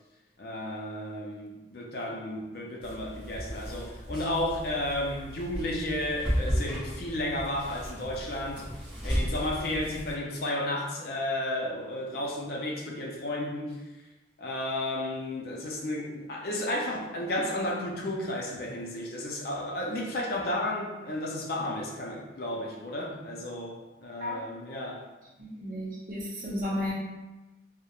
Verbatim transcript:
ähm, wird, dann, wird, wird dann gegessen. Also, und auch ähm, Jugendliche äh, sind viel länger wach als in Deutschland. In den Sommerferien sind wir um zwei Uhr nachts äh, draußen unterwegs mit ihren Freunden. Ähm, das ist, eine, ist einfach ein ganz anderer Kulturkreis in der Hinsicht. Das ist, äh, liegt vielleicht auch daran, dass es warm ist, glaube ich, oder? Also, äh, ja. Nee, hier ist es im Sommer